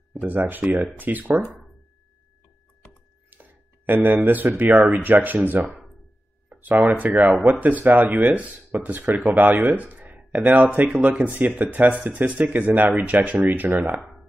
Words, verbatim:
There's actually a T-score. And then this would be our rejection zone. So I want to figure out what this value is, what this critical value is, and then I'll take a look and see if the test statistic is in that rejection region or not.